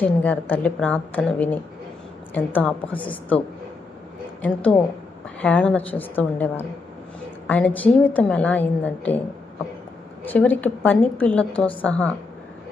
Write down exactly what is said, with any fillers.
Einstein గారి తల్లి ప్రార్థన విని ఎంతో అపహసిస్తూ ఎంతో హేళన చేస్తూ ఉండేవారు. ఆయన జీవితం ఎలా అయిందంటే చివరికి పని పిల్లతో సహా